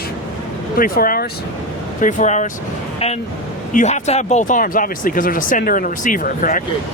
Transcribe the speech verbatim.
Three, four hours? Three, four hours? And you have to have both arms, obviously, because there's a sender and a receiver, correct?